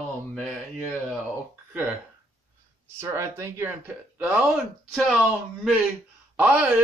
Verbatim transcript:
Oh man, yeah, okay. Sir, I think you're in... Don't tell me I